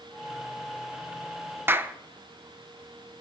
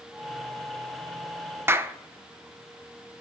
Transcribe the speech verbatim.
(no speech)